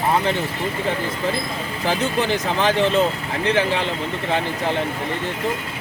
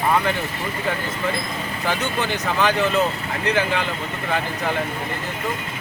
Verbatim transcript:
ఆమెను స్ఫూర్తిగా తీసుకొని చదువుకొని సమాజంలో అన్ని రంగాల్లో ముందుకు రాణించాలని తెలియజేస్తూ